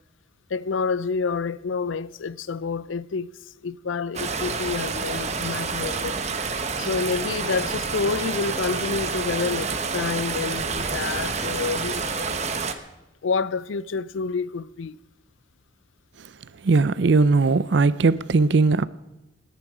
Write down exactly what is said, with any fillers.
technology or economics. It's about ethics, equality, equity, and imagination. So maybe that's a story will continue together next time when we have you know, what the future truly could be. Yeah, you know, I kept thinking